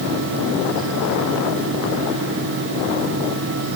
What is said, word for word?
(no speech)